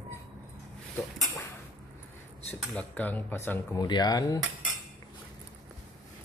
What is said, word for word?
Untuk sip belakang pasang kemudian.